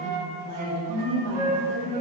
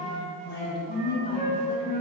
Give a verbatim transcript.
played only by another